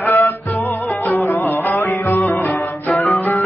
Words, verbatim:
(no speech)